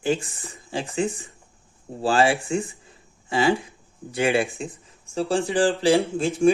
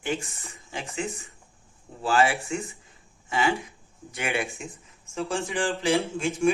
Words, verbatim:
x axis, y axis and z axis. So consider a plane which meets